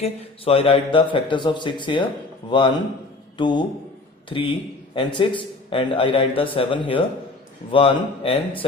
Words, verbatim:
Okay, so I write the factors of six here, one, two, three and six, and I write the seven here, one and seven.